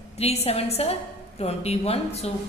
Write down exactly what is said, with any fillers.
three sevens are twenty-one. So